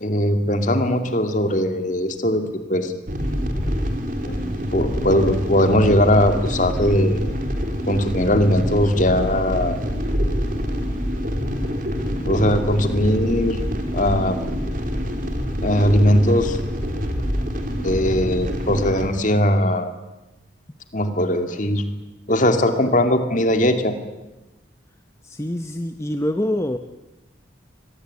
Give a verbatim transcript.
Eh, pensando mucho sobre esto de que pues po- po- podemos llegar a abusar de consumir alimentos ya, o sea, consumir ah, eh, alimentos de procedencia, ¿cómo se podría decir? O sea, estar comprando comida ya hecha. Sí, sí, y luego